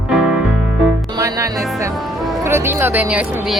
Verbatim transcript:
Anneannesi. Crodino deniyor şimdi.